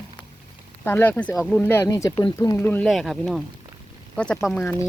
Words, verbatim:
ตอนแรกเขาจะออกรุ่นแรกนี่จะเป็นพึ่งรุ่นแรกค่ะพี่น้องก็จะประมาณนี้